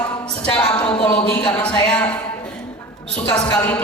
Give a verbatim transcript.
secara antropologi karena saya suka sekali